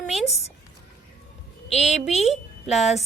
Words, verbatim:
means A B plus